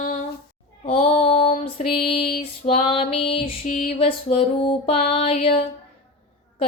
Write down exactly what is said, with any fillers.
Om Shri Swami शिवस्वरूपाय